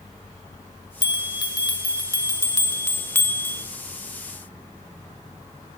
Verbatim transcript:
(no speech)